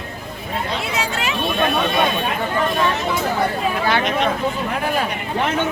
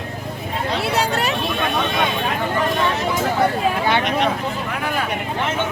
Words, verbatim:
ಇದು ಹೆಂಗ್ರಿ?